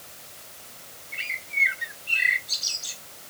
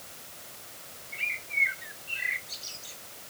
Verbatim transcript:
(no speech)